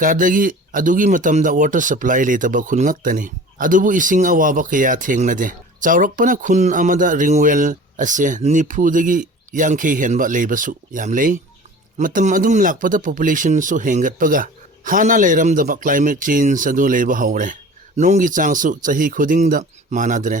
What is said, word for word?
Kadagi adugi matamda water supply leitaba khun ngaktani adubu ising awaba kaya thengnade chawrakpana khun amada ringwell ase nifudagi yankei henba leibasu yamlei matam adum lakpada population su hengatpaga hana leiramdaba climate change adu leiba hawre nongi changsu chahi khudingda manadre